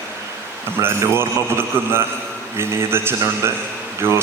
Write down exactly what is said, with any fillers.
നമ്മളതിൻ്റെ ഓർമ്മ പുതുക്കുന്ന വിനീതച്ഛനുണ്ട്,